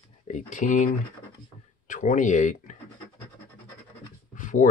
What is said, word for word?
eighteen, twenty-eight, forty.